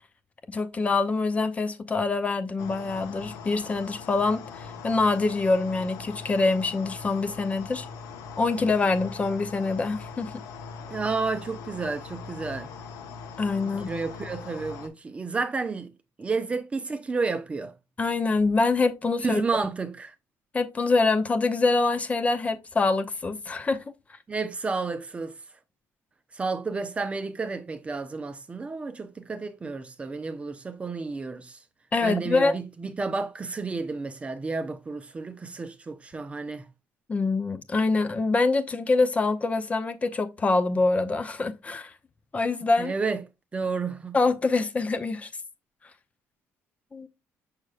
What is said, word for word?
Çok kilo aldım, o yüzden fast food'a ara verdim bayağıdır. Bir senedir falan ve nadir yiyorum, yani iki üç kere yemişimdir son bir senedir. On kilo verdim son bir senede. Ya çok güzel, çok güzel. Kilo Aynen. yapıyor tabii bu. ki- Zaten lezzetliyse kilo yapıyor. Aynen. Ben hep bunu Düz söylüyorum. mantık. Hep bunu söylüyorum. Tadı güzel olan şeyler hep sağlıksız. Hep sağlıksız. Sağlıklı beslenmeye dikkat etmek lazım aslında ama çok dikkat etmiyoruz tabii. Ne bulursak onu yiyoruz. Ben Evet demin ve bir, bir tabak kısır yedim mesela. Diyarbakır usulü kısır çok şahane. hmm, aynen. Bence Türkiye'de sağlıklı beslenmek de çok pahalı bu arada. O yüzden Evet, doğru. sağlıklı beslenemiyoruz.